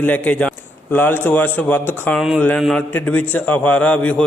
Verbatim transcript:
ਲੈ ਕੇ ਜਾ। ਲਾਲਚ ਵਸ਼ ਵੱਧ ਖਾਣ ਲੈਣ ਨਾਲ ਢਿੱਡ ਵਿੱਚ ਅਫਾਰਾ ਵੀ ਹੋ